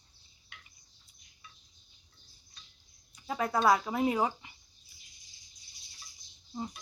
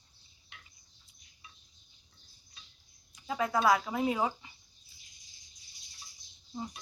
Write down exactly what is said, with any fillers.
ถ้าไปตลาดก็ไม่มีรถ